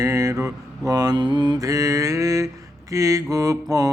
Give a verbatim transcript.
বন্ধে কি গোপন